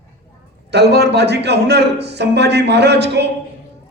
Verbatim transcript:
तलवारबाजी का हुनर संभाजी महाराज को